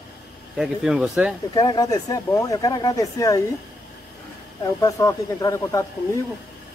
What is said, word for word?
Quer que filme você? Eu quero agradecer, é bom, eu quero agradecer aí é, o pessoal aqui que entraram em contato comigo.